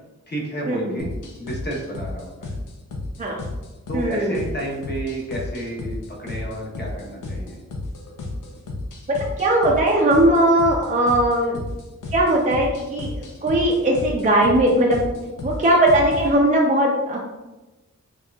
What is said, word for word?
ठीक है बोल के हुँ। डिस्टेंस बना रहा होता है। हाँ। तो ऐसे हुँ। टाइम पे कैसे पकड़ें और क्या करना चाहिए? मतलब क्या होता है हम अ, क्या होता है कि कि कोई ऐसे गाय में मतलब वो क्या बताते हैं कि हम ना बहुत